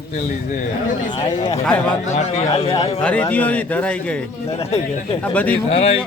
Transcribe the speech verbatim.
ધરાઈ ગઈ આ બધી